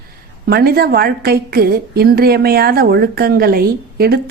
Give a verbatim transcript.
மனித வாழ்க்கைக்கு இன்றியமையாத ஒழுக்கங்களை எடுத்து